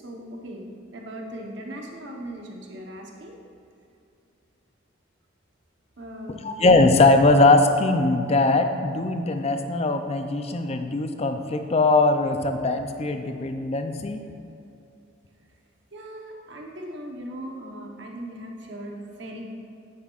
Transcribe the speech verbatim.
So, okay, about the international organizations you are asking. Um, Yes, I was asking that do international organizations reduce conflict or sometimes create dependency? yeah, until now, you know, uh, I think we have shared very